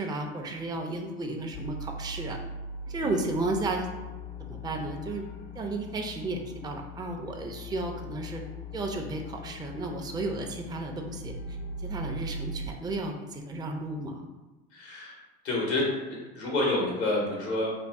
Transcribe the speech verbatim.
啊，或者是要应付一个什么考试啊。这种情况下怎么办呢？就是像一开始你也提到了啊，我需要可能是就要准备考试，那我所有的其他的东西，其他的日程全都要这个让路吗？对，我觉得如果有一个比如说